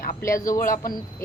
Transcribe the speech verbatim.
आपल्याजवळ आपण